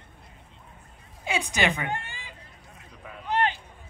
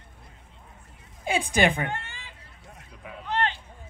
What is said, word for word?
It's different.